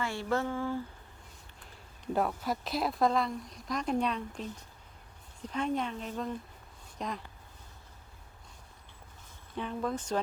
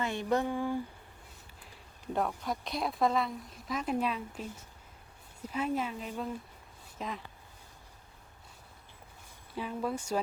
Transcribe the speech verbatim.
ไปเบิ้งดอกผักแค่ฝรั่งผ้ากันยางปีสิผ้ายางไงเบิ้งจ้ายางเบิ้งสวน